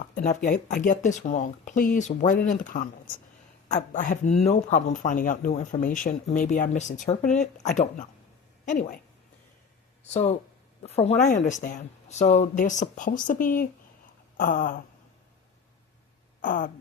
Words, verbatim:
and I've, I, I get this wrong, please write it in the comments. I, I have no problem finding out new information. Maybe I misinterpreted it. I don't know. Anyway, so from what I understand, so there's supposed to be uh, uh,